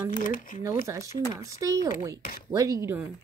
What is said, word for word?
On here knows I should not stay awake. What are you doing?